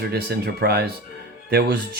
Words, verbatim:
Hazardous enterprise. There was